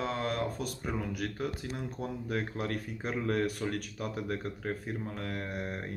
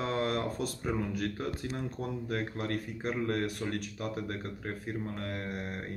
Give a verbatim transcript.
a fost prelungită, ținând cont de clarificările solicitate de către firmele